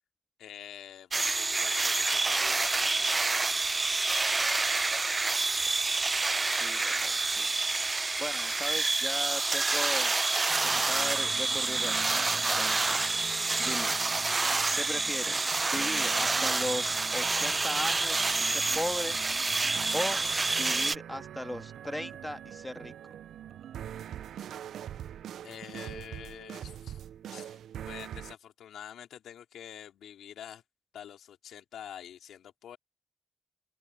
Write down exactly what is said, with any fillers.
eh, bueno, pues igual creo que son sí, bueno, sabes, ya tengo que recorrido. Dime, ¿qué prefieres? ¿Vivir hasta los ochenta años y ser pobre o vivir hasta los treinta y ser rico? Eh, pues desafortunadamente tengo que vivir hasta los ochenta y siendo pobre.